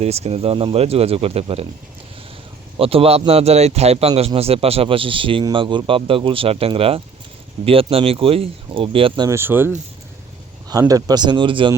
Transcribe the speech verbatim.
স্ক্রিনে দেওয়া নাম্বারে যোগাযোগ করতে পারেন। অথবা আপনারা যারা এই থাই পাঙ্গাস মাছের পাশাপাশি শিং, মাগুর, পাবদা, গুলশা, ট্যাংরা, ভিয়েতনামি কই ও ভিয়েতনামি শৈল হান্ড্রেড পার্সেন্ট অরিজিনাল